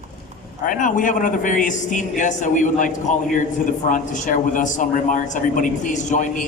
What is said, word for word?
All right, now we have another very esteemed guest that we would like to call here to the front to share with us some remarks. Everybody, please join me.